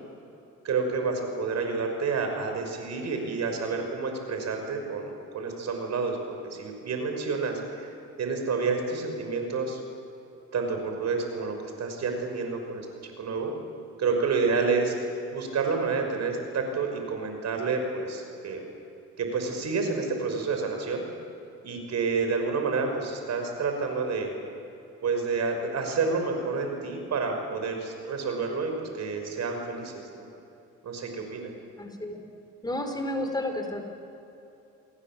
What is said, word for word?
creo que vas a poder ayudarte a a decidir y y a saber cómo expresarte con con estos ambos lados, porque si bien mencionas, tienes todavía estos sentimientos, tanto en portugués como lo que estás ya teniendo con este chico nuevo, creo que lo ideal es buscar la manera de tener este tacto y comentarle, pues, que que, pues, sigues en este proceso de sanación y que de alguna manera, pues, estás tratando de, pues, de ha hacer lo mejor en ti para poder resolverlo y, pues, que sean felices, ¿no? No sé qué opinen. Así es. No, sí me gusta lo que estás